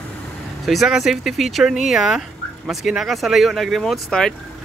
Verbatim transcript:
So isa ka safety feature niya, maski naka sa layo nag remote start,